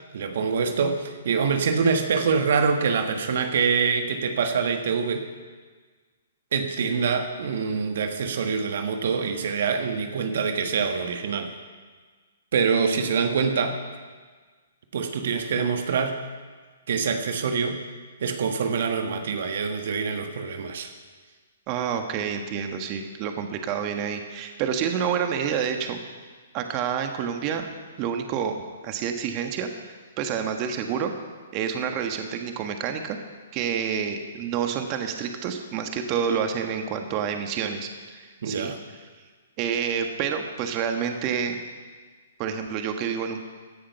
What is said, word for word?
Le pongo esto y, hombre, siendo un espejo es raro que la persona que, que te pasa la I T V entienda mmm, de accesorios de la moto y se dé ni cuenta de que sea un original. Pero si se dan cuenta, pues tú tienes que demostrar que ese accesorio es conforme a la normativa y ahí es donde vienen los problemas. Ah, ok, entiendo, sí, lo complicado viene ahí. Pero sí es una buena medida, de hecho. Acá en Colombia, lo único así de exigencia, pues además del seguro, es una revisión técnico-mecánica que no son tan estrictos, más que todo lo hacen en cuanto a emisiones, ¿sí? Ya. Eh, pero pues realmente, por ejemplo, yo que vivo en un